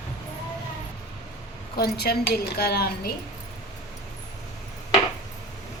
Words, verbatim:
కొంచెం జీలకర్ర అండి,